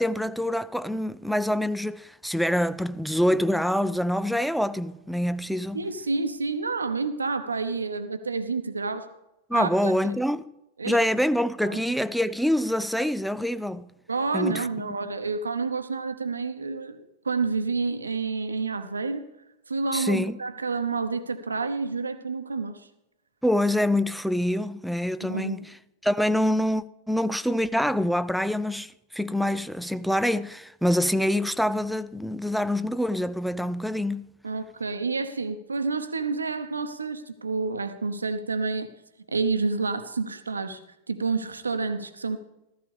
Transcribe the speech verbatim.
temperatura, co- mais ou menos, se estiver a par- dezoito graus, dezanove, já é ótimo, nem é preciso. Sim, sim, sim. Normalmente está para aí eh, até vinte graus. Ah, Tá, tá. boa, então É, já é bem bom, porque aqui, aqui é quinze, dezasseis, é horrível. É oh, muito não, não, frio. olha, eu cá não gosto nada também. eh, Quando vivi em, em Aveiro, fui lá uma vez Sim, àquela maldita praia e jurei para nunca mais. pois é muito frio. É, eu também, também não, não, não costumo ir à água, vou à praia, mas fico mais assim pela areia. Mas assim aí gostava de, de dar uns mergulhos, de aproveitar um bocadinho. Ok, e é assim, depois nós temos é as nossas, tipo, aconselho também a ir lá se gostares, tipo, a uns restaurantes que são